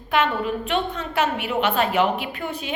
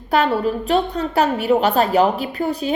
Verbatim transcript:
한 칸 오른쪽, 한 칸 위로 가서 여기 표시해